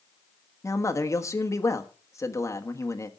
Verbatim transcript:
"Now, mother, you'll soon be well," said the lad when he went in.